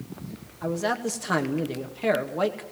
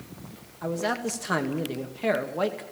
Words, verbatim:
I was at this time knitting a pair of white